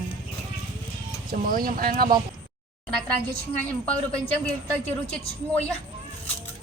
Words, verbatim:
จะมือยำอังเอาบอกกระดาษกระดาษจะช่างงานยำเปิลเราเป็นจังเบียร์เตยจะรู้จิตงวยอะ